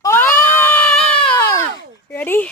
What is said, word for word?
Oh! Ready?